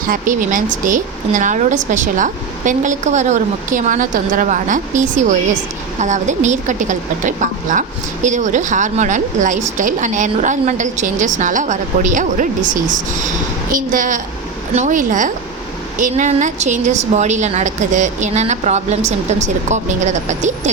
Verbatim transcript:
Happy women's day. இந்த நாளோட ஸ்பெஷலாக பெண்களுக்கு வர ஒரு முக்கியமான தொந்தரவான பிசிஓஎஸ் அதாவது நீர்க்கட்டிகள் பற்றி பார்க்கலாம். இது ஒரு hormonal, life style and environmental சேஞ்சஸ்னால் வரக்கூடிய ஒரு டிசீஸ். இந்த நோயில் என்னென்ன சேஞ்சஸ் பாடியில் நடக்குது, என்னென்ன ப்ராப்ளம் சிம்டம்ஸ் இருக்கும் அப்படிங்கிறத பற்றி